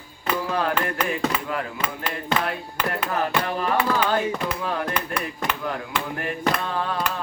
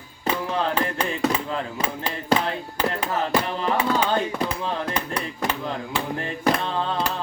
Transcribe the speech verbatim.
তোমারে দেখিবার মনে চাই, দেখা দাও আমায় তোমারে দেখিবার মনে চাই।